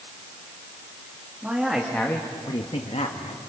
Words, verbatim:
My eyes, Harry. What do you think of that?